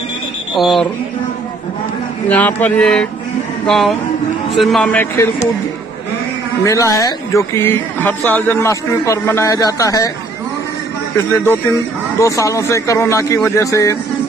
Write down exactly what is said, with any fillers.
और यहाँ पर ये गांव सिरमा में खेलकूद मेला है जो कि हर साल जन्माष्टमी पर मनाया जाता है। पिछले दो तीन दो सालों से कोरोना की वजह से